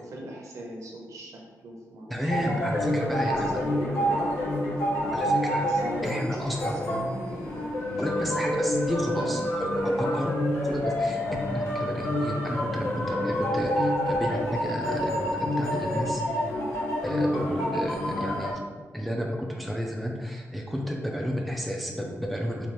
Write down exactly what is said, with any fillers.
في الإحساس والشكل وفي منطقة تمام، على فكرة بقى يا جماعة، على فكرة إحنا أصلا أقول لك بس حاجة بس دي وخلاص، أقول لك بس إحنا كبني آدمين، أنا كنت لما كنت لما كنت ببيع الحاجة بتاعت للناس، آه، أو آه، يعني اللي أنا لما كنت بشتريها زمان، آه، كنت ببيع لهم الإحساس، بب- ببيع لهم